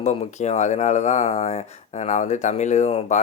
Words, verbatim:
ரொம்ப முக்கியம். அதனால தான் நான் வந்து தமிழும் பா